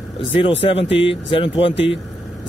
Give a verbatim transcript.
zero seventy, zero twenty,